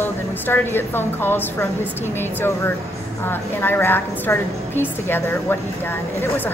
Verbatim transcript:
And we started to get phone calls from his teammates over uh, in Iraq and started to piece together what he'd done. And it was a